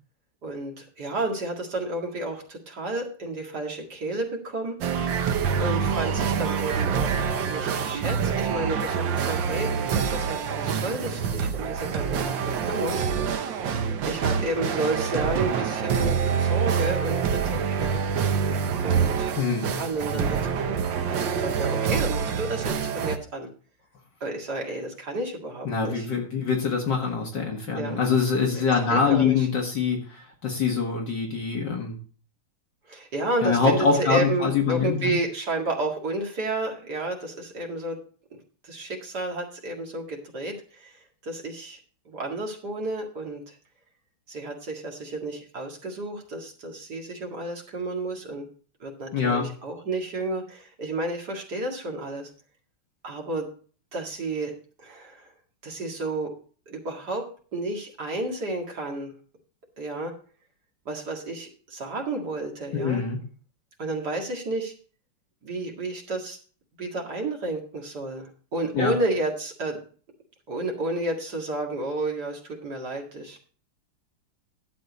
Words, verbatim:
Und ja, und sie hat das dann irgendwie auch total in die falsche Kehle bekommen und fand sich dann eben auch nicht geschätzt. Ich meine, ich habe gesagt: „Hey, das hat was soll das nicht?“ Und die sind dann ich habe eben bloß, ja, 'n bisschen Sorge und Kritik. Und Mhm. ja, nun dann „Ja, okay, dann machst du das jetzt von jetzt an.“ Und ich sage: „Ey, das kann ich überhaupt Na, wie nicht.“ wi wie willst du das machen aus der Entfernung? Ja, Also, es ist ja das geht gar naheliegend, nicht. dass sie dass sie so die die, ähm Ja, und äh, das findet sie Hauptaufgaben quasi eben übernimmt, ne? irgendwie scheinbar auch unfair. Ja, das ist eben so das Schicksal hat's eben so gedreht, dass ich woanders wohne und sie hat sich ja sicher nicht ausgesucht, dass dass sie sich um alles kümmern muss und wird Ja. natürlich auch nicht jünger. Ich meine, ich verstehe das schon alles, aber dass sie dass sie so überhaupt nicht einsehen kann, ja, was was ich sagen wollte, ja? Mhm. Und dann weiß ich nicht, wie wie ich das wieder einrenken soll. Und Ja. ohne jetzt äh, ohne ohne jetzt zu sagen: „Oh ja, es tut mir leid, ich“